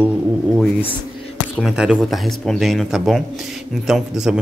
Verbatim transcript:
os, os comentários eu vou estar respondendo, tá bom? Então, que Deus abençoe.